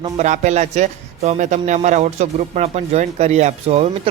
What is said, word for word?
Number આપેલા છે, તો અમે તમને અમારા વોટ્સઅપ ગ્રુપમાં પણ જોઈન કરી આપશું. હવે મિત્રો